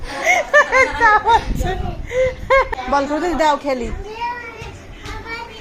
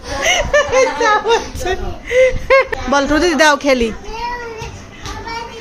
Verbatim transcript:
বল রোদে দাও খেলি।